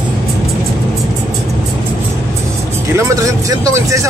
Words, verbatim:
Kilómetro ciento veintiséis